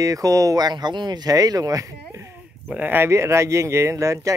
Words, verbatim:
Khô ăn không xế luôn mà. Mà ai biết ra riêng vậy lên chắc